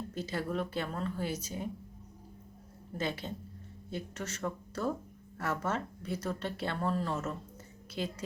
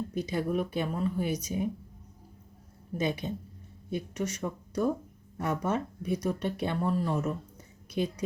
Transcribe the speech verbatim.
পিঠাগুলো কেমন হয়েছে দেখেন, একটু শক্ত আবার ভিতরটা কেমন নরম, খেতে